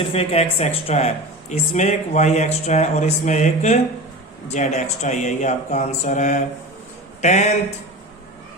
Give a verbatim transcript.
सिर्फ एक x extra है, इसमें एक y एक्स्ट्रा है और इसमें एक z एक्स्ट्रा है। यही आपका आंसर है। टेंथ